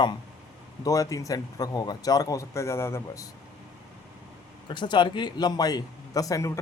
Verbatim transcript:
कम दो या तीन सेंटीमीटर का होगा, चार का हो सकता है ज़्यादा ज़्यादा बस। कक्षा चार की लंबाई दस सेंटीमीटर